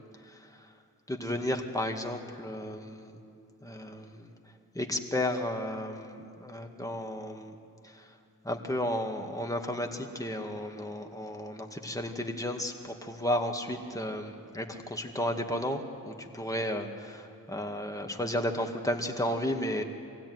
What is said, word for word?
de devenir par exemple euh, euh, expert euh, dans, un peu en, en informatique et en, en, en artificial intelligence pour pouvoir ensuite euh, être consultant indépendant où tu pourrais euh, euh, choisir d'être en full time si tu as envie, mais